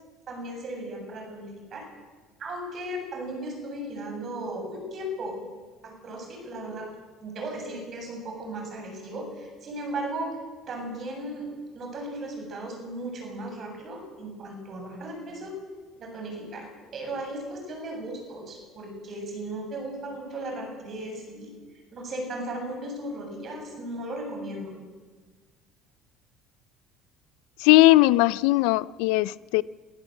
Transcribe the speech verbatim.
también servirían para tonificar, aunque también yo estuve mirando un tiempo a CrossFit, la verdad, debo decir que es un poco más agresivo. Sin embargo, también notas los resultados mucho más rápido en cuanto a bajar de peso y a tonificar. Pero ahí es cuestión de gustos, porque si no te gusta mucho la rapidez y, no sé, cansar mucho tus rodillas, no lo recomiendo. Sí, me imagino. Y este,